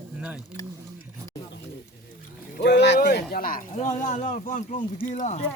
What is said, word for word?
này cho là tiền cho là lo lo lo con con cái kia lo